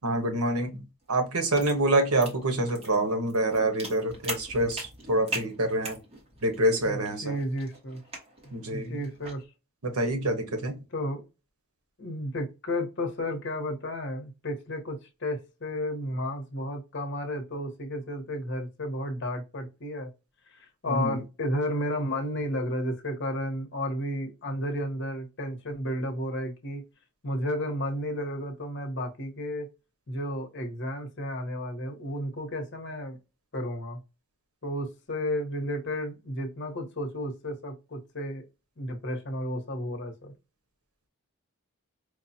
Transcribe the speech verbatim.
हाँ, good morning. आपके sir ने बोला कि आपको कुछ ऐसा प्रॉब्लम रह रहा है अभी, इधर स्ट्रेस थोड़ा फील कर रहे हैं, डिप्रेस रह रहे हैं ऐसा। जी जी सर। जी, जी सर। बताइए क्या दिक्कत है। तो दिक्कत तो सर क्या बताएं, पिछले कुछ टेस्ट से मार्क्स बहुत कम आ रहे, तो उसी के चलते घर से बहुत डांट पड़ती है। और हम्म। इधर मेरा मन नहीं लग रहा, जिसके कारण और भी अंदर ही अंदर टेंशन बिल्डअप हो रहा है कि मुझे अगर मन नहीं लगेगा तो मैं बाकी के जो एग्जाम्स हैं आने वाले उनको कैसे मैं करूँगा। तो उससे रिलेटेड जितना कुछ सोचो उससे सब कुछ से डिप्रेशन और वो सब हो रहा है सर।